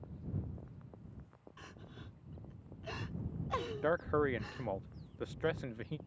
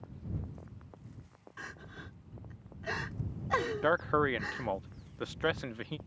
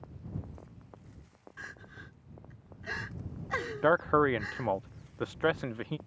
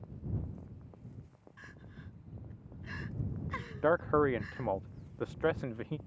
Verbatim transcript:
Dark hurry and tumult, the stress and